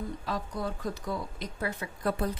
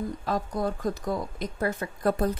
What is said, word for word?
आपको और ख़ुद को एक परफेक्ट कपल